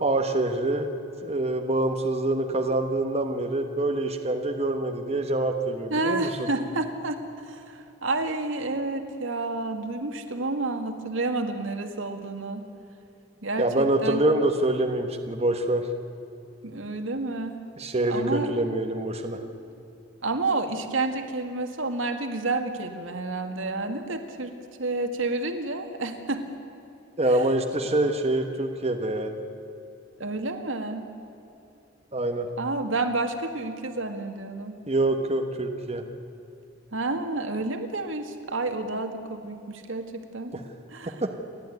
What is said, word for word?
A şehri e, bağımsızlığını kazandığından beri böyle işkence görmedi diye cevap veriyor, biliyor musun? Ay evet ya duymuştum ama hatırlayamadım neresi olduğunu. Ya ben hatırlıyorum da Gerçekten söylemeyeyim şimdi, boş ver. öyle mi? Şehri Ama kötülemeyelim boşuna. ama o işkence kelimesi onlarda güzel bir kelime herhalde yani de Türkçe'ye çevirince Ya ama işte şey şehir Türkiye'de yani. öyle mi? Aynen. Aa ben başka bir ülke zannediyordum. Yok yok, Türkiye. Ha öyle mi demiş? Ay o daha da komikmiş gerçekten.